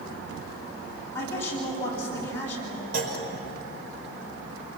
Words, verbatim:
I guess you won't want to sleep casually.